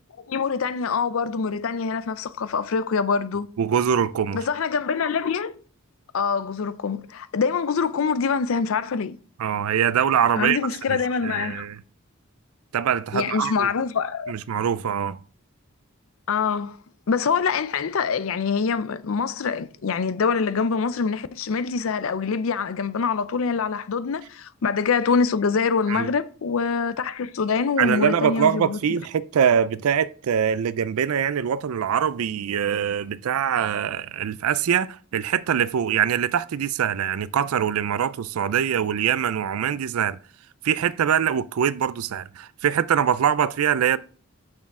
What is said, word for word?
في موريتانيا، اه برضو موريتانيا هنا في نفس الق- في افريقيا برضو. وجزر بس القمر. احنا جنبنا ليبيا. اه جزر القمر. دايما جزر القمر دي بنساها، مش عارفه ليه. اه هي دولة عربية عندي بس مشكله دايما مش معاها. آه، تبع الاتحاد يعني مش العربي. معروفه. مش معروفة اه. اه بس هو لا، انت انت يعني هي مصر، يعني الدول اللي جنب مصر من ناحيه الشمال دي سهل قوي. ليبيا ع- جنبنا على طول، هي اللي على حدودنا. بعد كده تونس والجزائر مم. والمغرب، وتحت السودان انا اللي انا وموريتانيا بتلخبط وجيبوتي. فيه الحتة بتاعت آه، اللي جنبنا يعني الوطن العربي آه، بتاع آه، اللي في اسيا، الحتة اللي فوق يعني اللي تحت دي سهلة، يعني قطر والامارات والسعودية واليمن وعمان دي سهلة. في حتة بقى، لا والكويت برضو سهل. في حتة انا بتلخبط فيها اللي هي